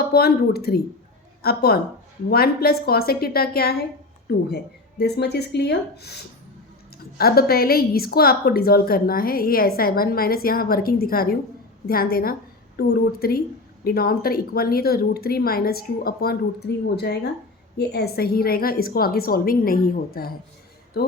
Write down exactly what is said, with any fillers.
Upon root three upon one plus cosec theta क्या है, to है। This much is clear. अब पहले इसको आपको डिजोल्व करना है। ये ऐसा है वन माइनस, यहाँ वर्किंग दिखा रही हूँ, ध्यान देना, to root three, denominator equal नहीं है तो root three minus two upon root three हो जाएगा। ये ऐसा ही रहेगा, इसको आगे सॉल्विंग नहीं होता है। तो